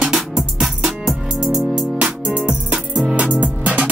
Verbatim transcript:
(no speech)